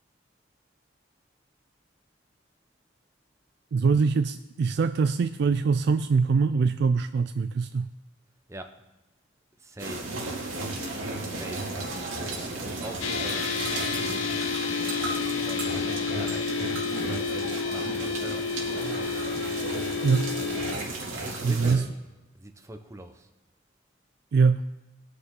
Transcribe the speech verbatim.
Soll sich jetzt, ich sag das nicht, weil ich aus Samsung komme, aber ich glaube Schwarzmeerküste. Ja, safe. Safe. Auf jeden Fall. Ja. Sieht voll cool aus. Ja.